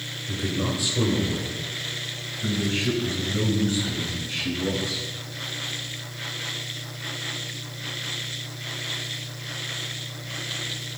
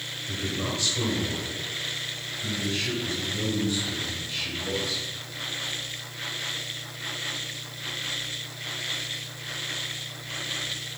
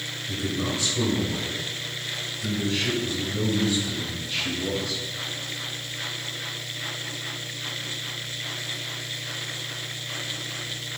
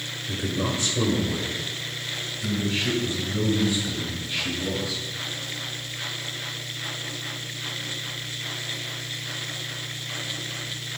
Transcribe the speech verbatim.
He could not swim away, and the ship was of no use to him as she was.